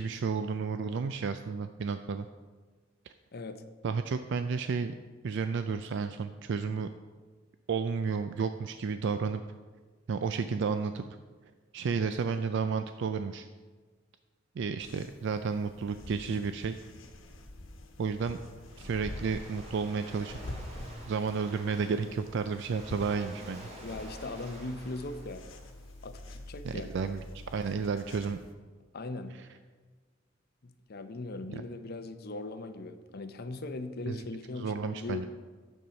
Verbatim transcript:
bir şey olduğunu vurgulamış ya aslında bir noktada. Evet. Daha çok bence şey üzerine dursa en son çözümü olmuyor, yokmuş gibi davranıp yani o şekilde anlatıp şey dese bence daha mantıklı olurmuş. E işte zaten mutluluk geçici bir şey. O yüzden sürekli mutlu olmaya çalışıp zaman öldürmeye de gerek yok tarzı bir şey yapsa daha iyiymiş bence. Ya işte adam büyük filozof ya. Atıp tutacak ya. Ya. Illa bir, aynen illa bir çözüm. Aynen. Ya bilmiyorum yine de birazcık zorlama gibi. Hani kendi söyledikleri çelişiyor. Zorlamış bence.